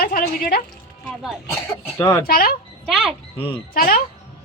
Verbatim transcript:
चलो वीडियोটা হ্যাঁ বল স্টার্ট চালাও স্টার্ট হুম চালাও